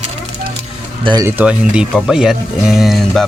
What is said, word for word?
dahil ito ay hindi pa bayad and